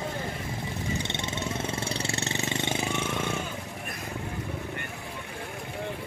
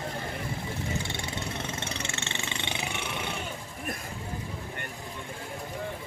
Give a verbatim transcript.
(no speech)